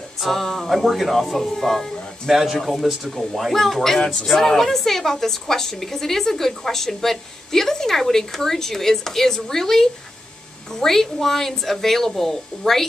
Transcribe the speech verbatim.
So oh. I'm working off of uh, magical, mystical wine well, endorphins. And what I want to say about this question, because it is a good question, but the other thing I would encourage you is is really great wines available right